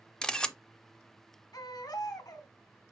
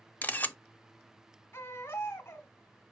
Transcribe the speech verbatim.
(no speech)